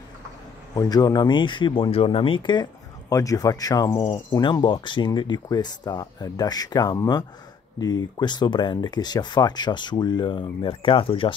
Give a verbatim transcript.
Buongiorno amici, buongiorno amiche. Oggi facciamo un unboxing di questa dashcam di questo brand che si affaccia sul mercato già